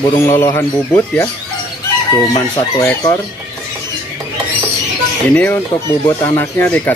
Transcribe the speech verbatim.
Burung lolohan bubut ya, cuman satu ekor. Ini untuk bubut anaknya dikasih